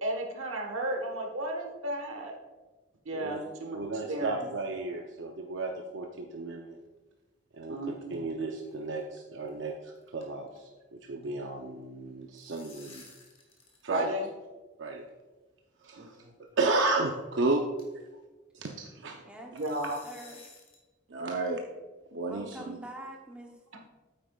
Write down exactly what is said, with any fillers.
and it kind of hurt. And I'm like, what is that? Yeah, we're, I don't remember. We're gonna stop right here. So we're at the fourteenth Amendment, and we'll mm-hmm. continue this the next our next clubhouse, which will be on Sunday, Friday, Friday. Cool. Yeah. Yeah. All right. Welcome back, Miss